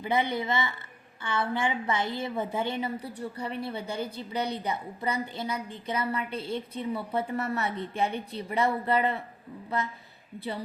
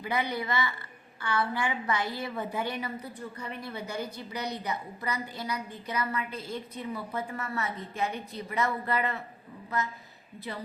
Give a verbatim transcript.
ચીબડા લેવા આવનાર બાઈએ વધારે નમતું ચોખાવીને વધારે ચીબડા લીધા. ઉપરાંત એના દીકરા માટે એક ચીર મફતમાં માગી. ત્યારે ચીબડા ઉગાડવા જમુ